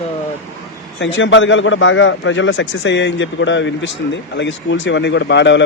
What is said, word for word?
సంక్షేమ పథకాలు కూడా బాగా ప్రజల్లో సక్సెస్ అయ్యాయని చెప్పి కూడా వినిపిస్తుంది. అలాగే స్కూల్స్ ఇవన్నీ కూడా బాగా డెవలప్